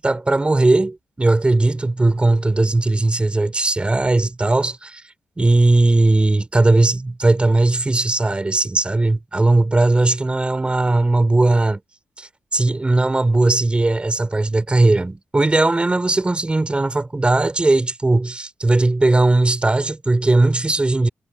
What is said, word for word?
tá para morrer, eu acredito, por conta das inteligências artificiais e tal, e cada vez vai estar mais difícil essa área, assim, sabe? A longo prazo, eu acho que não é uma, uma boa, se- não é uma boa seguir essa parte da carreira. O ideal mesmo é você conseguir entrar na faculdade, e aí, tipo, você vai ter que pegar um estágio, porque é muito difícil hoje em dia